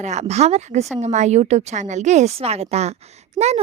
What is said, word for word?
ಭಾವರಾಗ ಸಂಗಮ YouTube ಚಾನಲ್ಗೆ ಸ್ವಾಗತ. ನಾನು